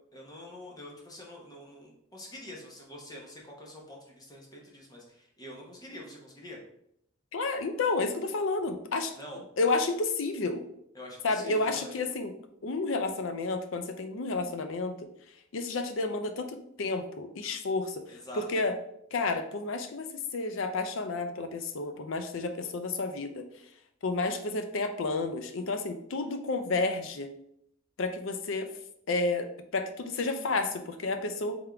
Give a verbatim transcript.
Eu não, eu, tipo assim, eu não, não, não conseguiria, se você, você, eu não sei qual que é o seu ponto de vista a respeito disso, mas eu não conseguiria, você conseguiria? É, então, é isso que eu tô falando. Acho, Não, eu acho impossível, eu acho sabe? Eu impossível acho que, também. assim, um relacionamento, quando você tem um relacionamento, isso já te demanda tanto tempo, esforço. Porque, Exato. cara, por mais que você seja apaixonado pela pessoa, por mais que seja a pessoa da sua vida, por mais que você tenha planos, então, assim, tudo converge para que você, é, para que tudo seja fácil, porque a pessoa